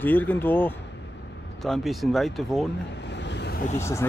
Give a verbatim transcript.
Irgendwo, da ein bisschen weiter vorne, hätte ich das